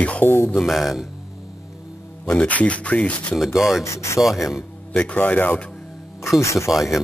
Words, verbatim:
Behold the man! When the chief priests and the guards saw him, they cried out, Crucify him!